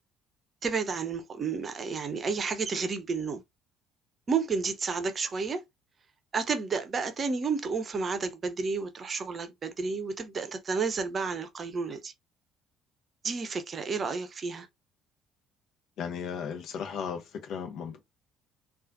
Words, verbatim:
تبعد عن م يعني أي حاجة تغريك بالنوم، ممكن دي تساعدك شوية. هتبدأ بقى تاني يوم تقوم في ميعادك بدري وتروح شغلك بدري وتبدأ تتنازل بقى عن القيلولة دي، دي فكرة، إيه رأيك فيها؟ يعني هي الصراحة فكرة منطقية.